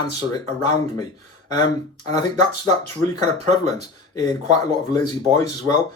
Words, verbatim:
answer it around me. Um, and I think that's that's really kind of prevalent in quite a lot of lazy boys as well.